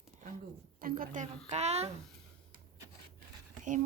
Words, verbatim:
딴 거 딴 거 떼볼까? 응.